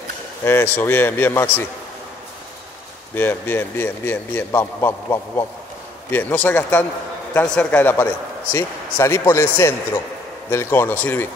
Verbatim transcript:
Eso, bien, bien, Maxi. Bien, bien, bien, bien, bien. Vamos, vamos, vamos, vamos. Bien, no salgas tan, tan cerca de la pared, ¿sí? Salí por el centro del cono, Silvi.